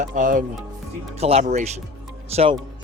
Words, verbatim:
of collaboration. So